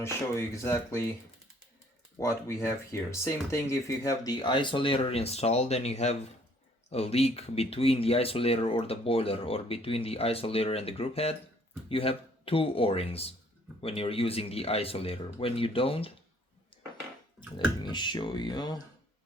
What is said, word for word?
I'll show you exactly what we have here. Same thing if you have the isolator installed and you have a leak between the isolator or the boiler, or between the isolator and the group head. You have two O-rings when you're using the isolator. When you don't, let me show you.